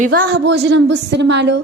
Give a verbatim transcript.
వివాహ భోజనంబు సినిమాలో